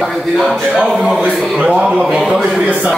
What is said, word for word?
Buon lavoro,